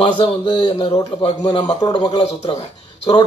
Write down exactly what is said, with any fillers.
மாதம் வந்து என்ன ரோட்டில் பார்க்கும்போது நான் மக்களோட மக்களாக சுற்றுறவன். So road